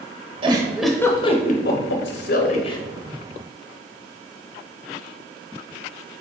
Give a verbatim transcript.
I know, silly.